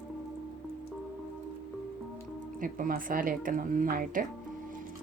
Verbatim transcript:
ഇപ്പോൾ മസാലയൊക്കെ നന്നായിട്ട്